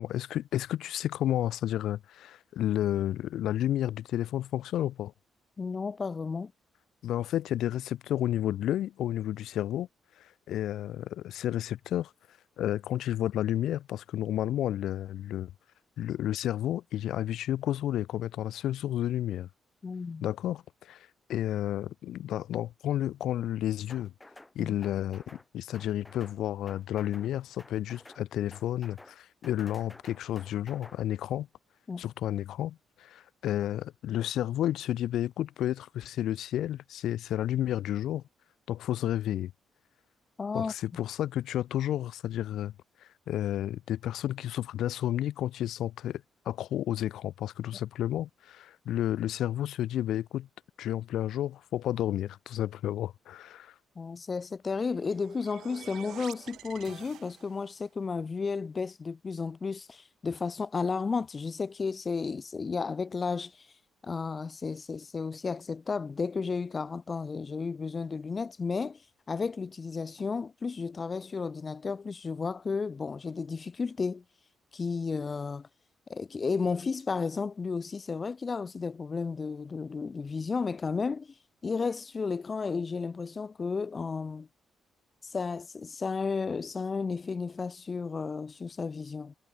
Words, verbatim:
Bon, Est-ce que, est-ce que tu sais comment, c'est-à-dire euh, le, la lumière du téléphone fonctionne ou pas? Non, pas vraiment. Ben, en fait, il y a des récepteurs au niveau de l'œil, au niveau du cerveau, et euh, ces récepteurs, euh, quand ils voient de la lumière, parce que normalement, le, le, le, le cerveau, il est habitué qu'au soleil comme étant la seule source de lumière. Hmm. D'accord? Et euh, dans- donc, quand, le, quand les yeux, ils, euh, ils- c'est-à-dire ils peuvent voir euh, de la lumière, ça peut être juste un téléphone, une lampe, quelque chose du genre, un écran, Hmm. surtout un écran. Euh, le cerveau, il se dit, ben, écoute, peut-être que c'est le ciel, c'est, c'est la lumière du jour, donc faut se réveiller. Donc Ah, c'est pour ça que tu as toujours, c'est-à-dire euh, euh, des personnes qui souffrent d'insomnie quand ils sont euh, accros aux écrans, parce que tout simplement, le, le cerveau se dit, ben, écoute, tu es en plein jour, faut pas dormir, tout simplement. ah, c'est, c'est terrible. Et de plus en plus, c'est mauvais aussi pour les yeux parce que moi, je sais que ma vue, elle baisse de plus en plus de façon alarmante. Je sais que c'est, c'est- il y a, avec l'âge, ah, c'est, c'est, c'est aussi acceptable. Dès que j'ai eu quarante ans, j'ai j'ai eu besoin de lunettes, mais avec l'utilisation, plus je travaille sur l'ordinateur, plus je vois que, bon, j'ai des difficultés qui, euh, et qui- et mon fils, par exemple, lui aussi, c'est vrai qu'il a aussi des problèmes de, de, de de vision, mais quand même, il reste sur l'écran et j'ai l'impression que euh, ça, ça a un, ça a un effet néfaste sur, euh, sur sa vision.